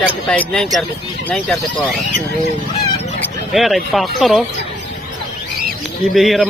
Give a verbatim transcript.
thirty-five, nine thirty-four. Okay. Eh, red factor, oh. Bibihira